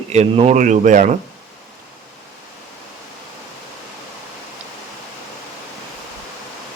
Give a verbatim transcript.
എണ്ണൂറ് രൂപയാണ്.